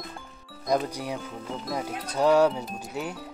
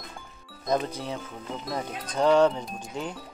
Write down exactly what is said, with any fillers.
अब चाहिँ यहाँ फुल रोप्न आँटेको छ मेरो बुढीले।